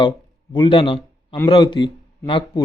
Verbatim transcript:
Buldhana, Amravati, Nagpur